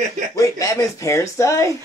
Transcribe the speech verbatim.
Wait, Batman's parents die?